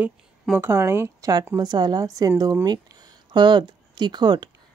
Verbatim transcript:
मखाणे, चाट मसाला, सेंधव मीठ, हळद, तिखट